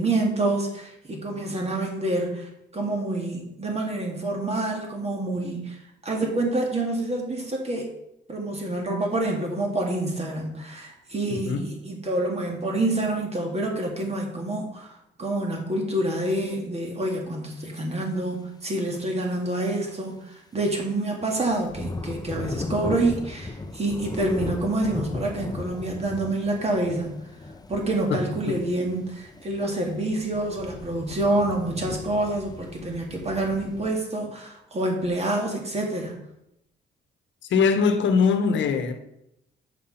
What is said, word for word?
y comienzan a vender como muy de manera informal, como muy... Haz de cuenta, yo no sé si has visto que promocionan ropa, por ejemplo, como por Instagram y, uh-huh. y, y todo lo mueven por Instagram y todo, pero creo que no hay como, como una cultura de, de, oiga, ¿cuánto estoy ganando? Si le estoy ganando a esto. De hecho, a mí me ha pasado que, que, que a veces cobro y, y, y termino, como decimos por acá en Colombia, dándome en la cabeza porque no calculé bien los servicios o la producción o muchas cosas o porque tenía que pagar un impuesto o empleados, etcétera. Sí, es muy común eh,